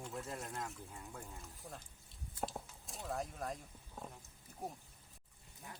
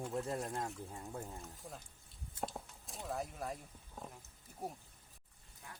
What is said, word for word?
เบอร์ได้ละน้ำตีหางใบหางคนน่ะโอ้หลายอยู่หลายอยู่พี่กุ้ง